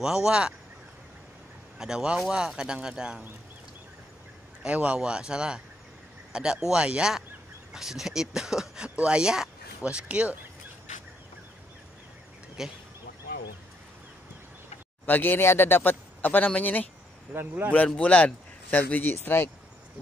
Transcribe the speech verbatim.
Wawa, ada wawa kadang-kadang. Eh wawa salah, ada uaya, maksudnya itu uaya, waskil. Oke. Pagi ini ada dapat apa namanya nih? Bulan-bulan. Bulan-bulan. Satu biji strike.